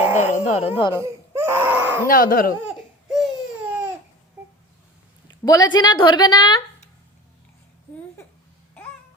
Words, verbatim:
ধরো ধরো ধরো নাও ধরো, বলেছি না ধরবে না।